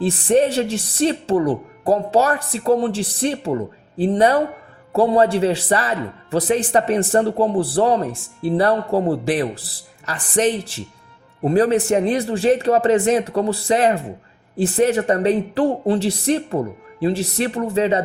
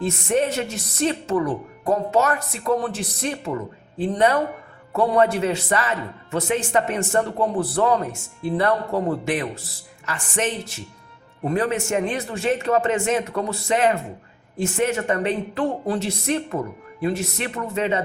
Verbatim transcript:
e seja discípulo. Comporte-se como um discípulo e não como um adversário. Você está pensando como os homens e não como Deus. Aceite o meu messianismo do jeito que eu apresento, como servo, e seja também tu um discípulo, e um discípulo verdadeiro.